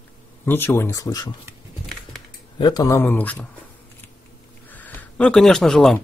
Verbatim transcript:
Ничего не слышим. Это нам и нужно. Ну и, конечно же, лампа.